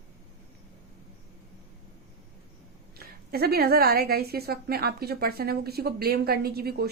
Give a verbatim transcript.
ऐसा भी नजर आ रहा है गाइस कि इस वक्त में आपकी जो पर्सन है वो किसी को ब्लेम करने की भी कोशिश